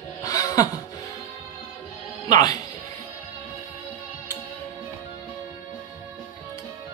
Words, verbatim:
Nei.